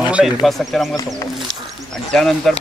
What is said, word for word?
पूर्ण एक पाच टक्क्याला आमकां सगळं आणि त्यानंतर